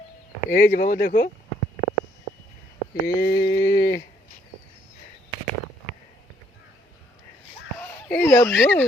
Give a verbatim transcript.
এই যে বাবা দেখো এই যাবো।